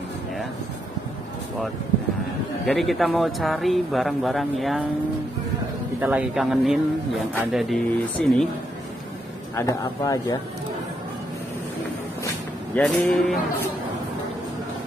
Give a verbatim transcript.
ya. Nah, jadi kita mau cari barang-barang yang kita lagi kangenin yang ada di sini. Ada apa aja? Jadi